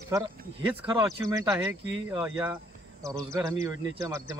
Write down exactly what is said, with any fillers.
तर हेच खरं अचिव्हमेंट आहे की या रोजगार हमी योजनेच्या माध्यमातून